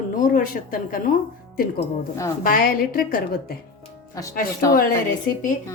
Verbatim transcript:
ನೂರು ವರ್ಷದ ತನಕನೂ ತಿನ್ಕೋಬಹುದು. ಬಾಯಲ್ಲಿಟ್ರೆ ಕರಗುತ್ತೆ, ಅಷ್ಟು ಒಳ್ಳೆ ರೆಸಿಪಿ.